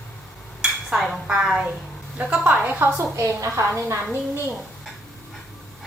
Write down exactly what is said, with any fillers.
ใส่ลงไปแล้วก็ปล่อยให้เขาสุกเองนะคะในน้ำนิ่ง